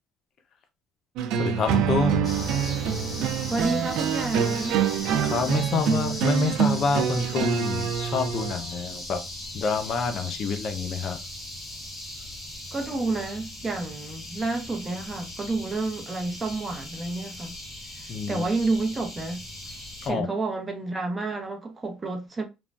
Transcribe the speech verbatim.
สวัสดีครับคุณตุ้มสวัสดีครับคุณหยางครับไม่ทราบว่าไม่ไม่ทราบว่าคุณตุ้มชอบดูหนังแนวแบบดราม่าหนังชีวิตอะไรอย่างนี้ไหมครับก็ดูนะอย่างล่าสุดเนี่ยค่ะก็ดูเรื่องอะไรส้มหวานอะไรเนี่ยค่ะอืแต่ว่ายังมดูไม่จบนะอ๋อเห็นเขาบอกมันเป็นดราม่าแล้วมันก็ครบรสใช่